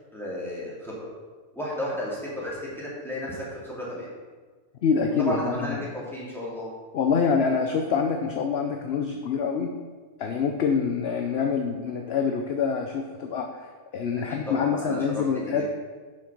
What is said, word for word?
آآ خبرة، واحدة، واحدة أو step by step كده تلاقي نفسك في الخبرة تمام. أكيد، أكيد طبعًا أتمنى لك والله. التوفيق إن شاء الله. والله يعني أنا شُفت عندك ما شاء الله عندك knowledge كبيرة أوي، يعني ممكن نعمل نتقابل وكده أشوف تبقى أكيد نحدد ميعاد طبعًا، مثلًا أنا ننزل اتشرفت نتقابل. جدًا.